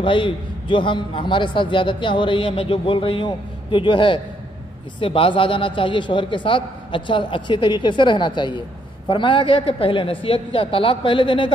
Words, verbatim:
भाई जो हम हमारे साथ ज़्यादतियाँ हो रही हैं, मैं जो बोल रही हूँ जो जो है इससे बाज आ जाना चाहिए, शौहर के साथ अच्छा अच्छे तरीके से रहना चाहिए। फरमाया गया कि पहले नसीहत की जाए, तलाक पहले देने का